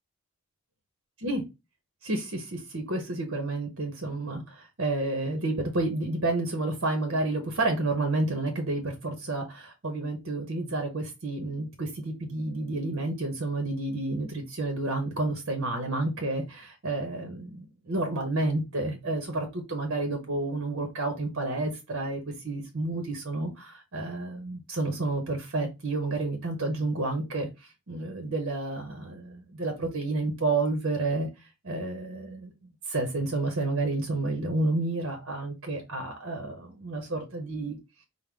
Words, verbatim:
Sì, sì, sì, sì, sì, questo sicuramente insomma, ehm, ti ripeto poi di dipende insomma lo fai magari lo puoi fare anche normalmente, non è che devi per forza ovviamente utilizzare questi mhmm, questi tipi di di di alimenti o insomma di di di nutrizione duran quando stai male, ma anche, ehm, normalmente, ehm, soprattutto magari dopo un workout in palestra e questi smoothie sono ehm, sono sono perfetti. Io magari ogni tanto aggiungo anche, mhmm, della della proteina in polvere, ehm, se se insomma se magari insomma il uno mira anche a, uhm, una sorta di